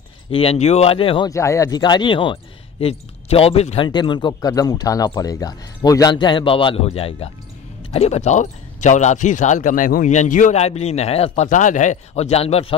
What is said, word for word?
ये N G ओ वाले हों चाहे अधिकारी हों, ये चौबीस घंटे में उनको कदम उठाना पड़ेगा। वो जानते हैं बवाल हो जाएगा। अरे बताओ, चौरासी साल का मैं हूँ, एन जी ओ रायबरेली में है, अस्पताल है और जानवर